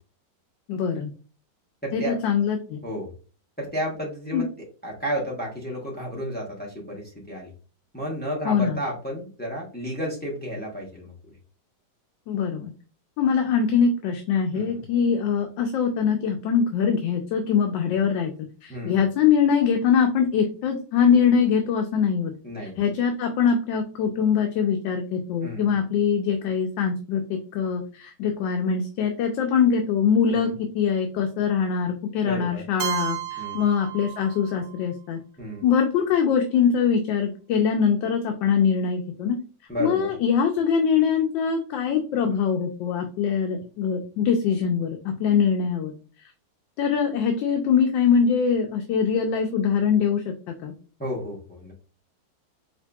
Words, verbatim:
बरं. तर ते त्या तर चांगलंच आहे. हो. तर त्या पद्धतीने मग हं. ते अ, काय होतं बाकीचे लोकं घाबरून जातात अशी परिस्थिती आली. मग न हो ना. घाबरता आपण जरा लीगल स्टेप घ्यायला पाहिजे मग पुढे. बरोबर. मग मला आणखीन एक प्रश्न आहे, हं, की अ, असं होतं ना, की आपण घर घ्यायचं किंवा भाड्यावर राहायचं, हं. ह्याचा निर्णय घेताना आपण एकटंच हा निर्णय घेतो असं नाही होत. नाही. ह्याच्यात आपण आपल्या कुटुंबाचे विचार घेतो किंवा हं, आपली जे काही सांस्कृतिक अ, रिक्वायरमेंट्स आहे त्याचं पण घेतो. मुलं हं. किती आहे, कसं राहणार, कुठे राहणार, बरोबर. शाळा, हं, मग आपले सासू-सासरे असतात. हं. भरपूर काही गोष्टींचा विचार केल्यानंतरच आपण हा निर्णय घेतो ना. मग बरोबर. ह्या सगळ्या निर्णयांचा काय प्रभाव होतो आपल्या अ, डिसिजनवर, आपल्या निर्णयावर? तर अ, ह्याचे तुम्ही काय म्हणजे असे रिअल लाईफ उदाहरण देऊ शकता का? हो, हो, हो. नक्की.